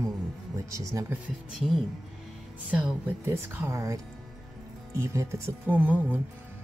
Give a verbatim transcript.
move, which is number fifteen. So with this card, even if it's a full moon,